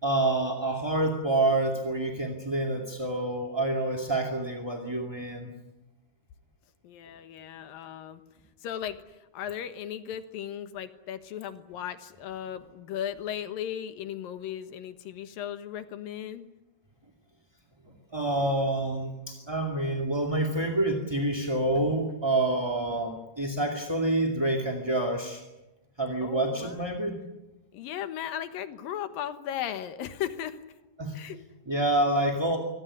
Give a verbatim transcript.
uh, a hard part where you can clean it. So I know exactly what you mean. Yeah, yeah. Um, so like, are there any good things like that you have watched uh good lately? Any movies, any T V shows you recommend? Um, I mean, well, my favorite T V show um, is actually Drake and Josh. Have you Oh watched it, wow. maybe? Yeah, man. Like I grew up off that. Yeah, like all,